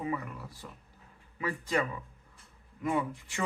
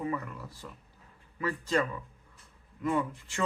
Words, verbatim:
померло все. Миттєво. Ну, вчора